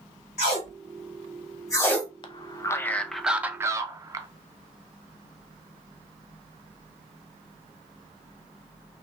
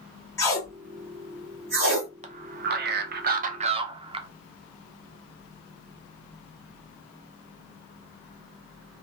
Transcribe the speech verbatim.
Cleared, stop and go.